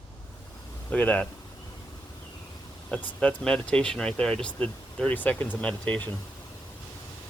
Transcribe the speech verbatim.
Look at that. That's that's meditation right there. I just did thirty seconds of meditation.